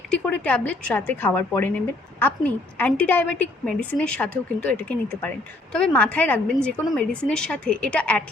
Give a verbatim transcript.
একটি করে ট্যাবলেট রাতে খাওয়ার পরে নেবেন। আপনি অ্যান্টিডায়াবেটিক মেডিসিনের সাথেও কিন্তু এটাকে নিতে পারেন, তবে মাথায় রাখবেন যে কোনো মেডিসিনের সাথে এটা